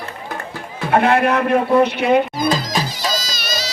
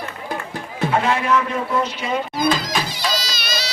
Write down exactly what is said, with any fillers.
अगर आप कोष के